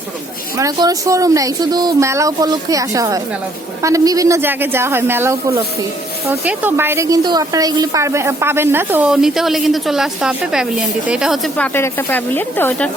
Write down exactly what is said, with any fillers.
মানে কোনো শোরুম নাই, শুধু মেলা উপলক্ষে আসা হয়, মানে বিভিন্ন জায়গায় যাওয়া হয় মেলা উপলক্ষে। ওকে, তো বাইরে কিন্তু আপনারা এগুলি পাবেন না, তো নিতে হলে কিন্তু চলে আসতে হবে প্যাভিলিয়নটিতে। এটা হচ্ছে পাটের একটা প্যাভিলিয়ন, তো এটা